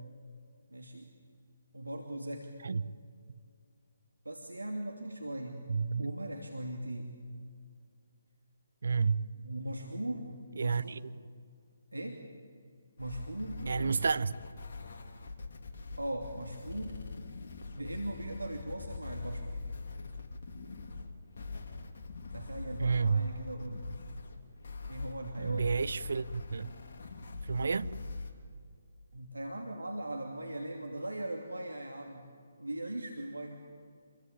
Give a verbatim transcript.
ماشي، وبرضه ذكي، حلو. بس يعني بطيء شوية ومرح شويتين امم. ومشهور يعني مشهور ايه مشهور. يعني مستأنس. اه مشهور بانه بيقدر يتواصل مع البشر. تخيل بقى امم. معايا كده وقول لي ايه هو الحيوان ده. بيعيش في ال... في المية. انت يا عم معلق على الميه ليه؟ ما تغير الميه يا عم، بيعيش في الميه.